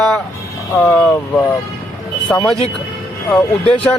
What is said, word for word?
सामाजिक उद्देशाने